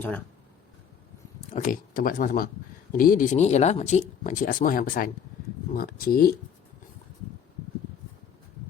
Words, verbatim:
Macam mana? Okey, kita buat sama-sama. Jadi di sini ialah makcik, makcik Asmah yang pesan. Makcik